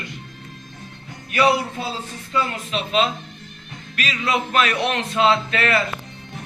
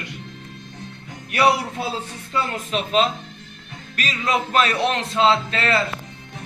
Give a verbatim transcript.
Ya Urfalı Sıska Mustafa, bir lokmayı on saatte yer.